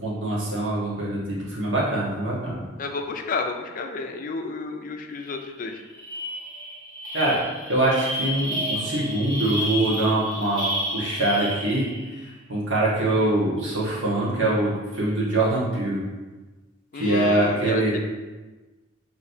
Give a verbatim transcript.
Continuação, alguma coisa do tipo. O filme é bacana, o filme é bacana. Eu vou buscar, vou buscar ver. E, o, o, e os, os outros dois? Cara, eu acho que o segundo eu vou dar uma, uma puxada aqui. Um cara que eu sou fã, que é o filme do Jordan Peele, que é Hum, já sei. aquele.